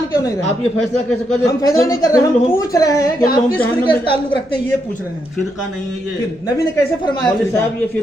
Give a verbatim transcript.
क्यों नहीं रहे? आप ये फैसला कैसे कर रहे? हम फैसला नहीं कर रहे, हम पूछ रहे हैं कि आप किस तरीके से ताल्लुक रखते हैं, ये पूछ रहे हैं। फिरका नहीं है ये। नबी ने कैसे फरमाया साहब ये